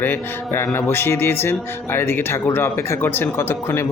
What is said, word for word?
রান্না বসিয়ে দিয়েছেন আর এদিকে ঠাকুররা অপেক্ষা করছেন কতক্ষণে